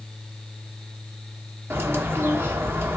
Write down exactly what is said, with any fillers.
(no speech)